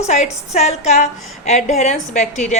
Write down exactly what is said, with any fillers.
site cell का adherence bacteria